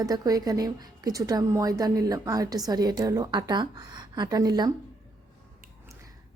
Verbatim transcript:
দেখো এখানে কিছুটা ময়দা নিলাম, আর এটা সরি এটা হলো আটা আটা নিলাম।